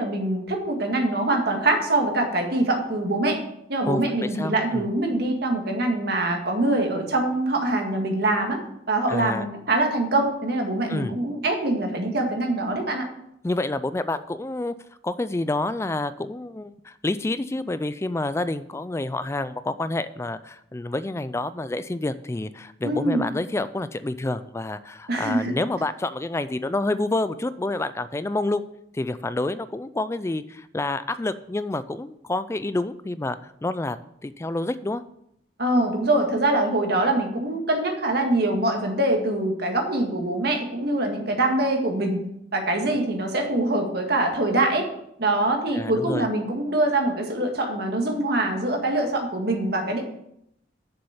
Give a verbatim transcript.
Mình thích một cái ngành nó hoàn toàn khác so với cả cái kỳ vọng từ bố mẹ. Nhưng mà bố Ồ, mẹ vậy mình thì sao? lại Ừm. muốn mình đi theo một cái ngành mà có người ở trong họ hàng nhà mình làm á, và họ làm À. khá là thành công, thế nên là bố mẹ mình Ừm. cũng ép mình là phải đi theo cái ngành đó đấy bạn ạ. Như vậy là bố mẹ bạn cũng có cái gì đó là cũng lý trí đấy chứ, bởi vì khi mà gia đình có người họ hàng mà có quan hệ mà, ừm, với cái ngành đó mà dễ xin việc thì việc bố mẹ bạn giới Ừm. thiệu cũng là chuyện bình thường. Và, à, nếu mà bạn chọn một cái ngành gì đó nó hơi vu vơ một chút, bố mẹ bạn cảm thấy nó mông lung thì việc phản đối nó cũng có cái gì là áp lực, nhưng mà cũng có cái ý đúng khi mà nó là t theo logic, đúng không? Ờ, đúng rồi. Thật ra là hồi đó là mình cũng cân nhắc khá là nhiều mọi vấn đề từ cái góc nhìn của bố mẹ, cũng như là những cái đam mê của mình và cái gì thì nó sẽ phù hợp với cả thời đại ấy. Đó, thì À, cuối đúng cùng rồi. là mình cũng đưa ra một cái sự lựa chọn mà nó dung hòa giữa cái lựa chọn của mình và cái định